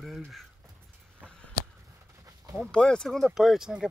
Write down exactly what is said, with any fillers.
Beijo. Acompanha a segunda parte, né?